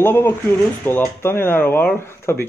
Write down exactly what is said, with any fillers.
Dolaba bakıyoruz. Dolapta neler var? Tabii